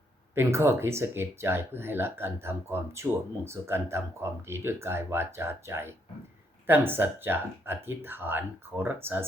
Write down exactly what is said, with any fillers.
เป็นข้อคิดสะเก็ดใจเพื่อให้ละการทำความชั่วมุ่งสู่การทำความดีด้วยกายวาจาใจตั้งสัจจะอธิษฐานขอรักษา